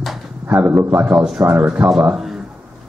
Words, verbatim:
have it look like I was trying to recover.